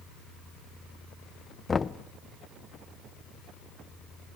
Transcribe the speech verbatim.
(no speech)